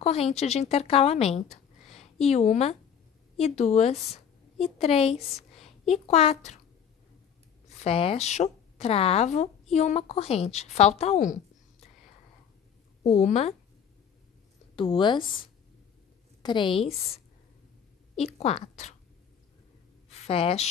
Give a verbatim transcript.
corrente de intercalamento. E uma, e duas, e três, e quatro. Fecho, travo e uma corrente. Falta um. Uma, duas, três e quatro. Fecho.